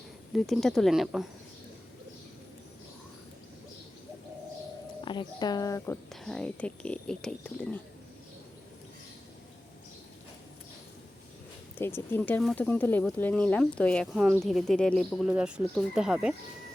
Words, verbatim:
দুই তিনটা তুলে নেব। আরেকটা কোথায় থেকে এটাই তুলে নিই। তো এই যে তিনটার মতো কিন্তু লেবু তুলে নিলাম। তো এখন ধীরে ধীরে লেবুগুলো আসলে তুলতে হবে।